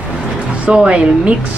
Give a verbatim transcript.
soil mix